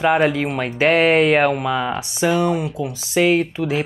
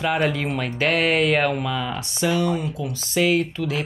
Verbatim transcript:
mostrar ali uma ideia, uma ação, um conceito, de